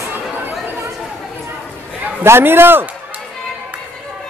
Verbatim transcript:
Damiro.